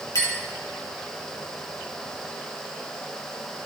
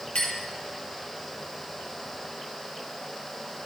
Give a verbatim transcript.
(no speech)